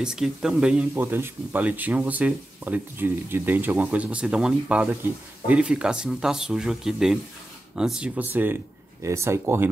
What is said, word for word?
Isso que também é importante, um palitinho, você, palito de, de dente, alguma coisa, você dá uma limpada aqui, verificar se não tá sujo aqui dentro, antes de você é, sair correndo.